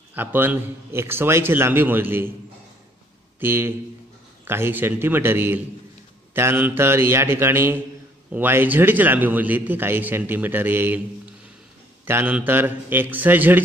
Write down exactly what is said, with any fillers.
आपण एक्स वायची लांबी मोजली, ती काही सेंटीमीटर येईल. त्यानंतर या ठिकाणी वाय झेडची लांबी मोजली, ती काही सेंटीमीटर येईल. त्यानंतर एक्स झेड